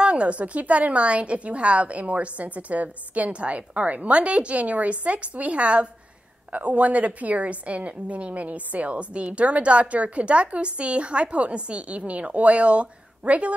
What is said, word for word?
strong though, so keep that in mind if you have a more sensitive skin type. All right, Monday, January sixth, we have one that appears in many, many sales. The DermaDoctor Kadaku C High Potency Evening Oil. Regular